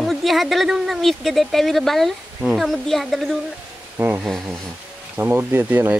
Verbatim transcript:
මුදිය හදලා දුන්නා මිස් ගෙදරට ඇවිල්ලා බලලා. සමුදිය හදලා දුන්නා. හ්ම් හ්ම් හ්ම්. සමුදිය තියෙන